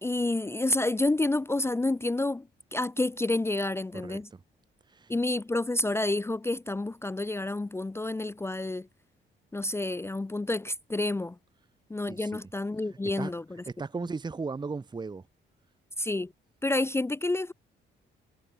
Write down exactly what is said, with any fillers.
Y, o sea, yo entiendo, o sea, no entiendo a qué quieren llegar, ¿entendés? Correcto. Y mi profesora dijo que están buscando llegar a un punto en el cual, no sé, a un punto extremo. No, Y ya no sí. están Estás, midiendo, por así estás decirlo. como se dice jugando con fuego. Sí, pero hay gente que le